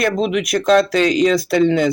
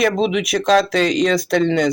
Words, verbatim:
Я буду чекати і остальне.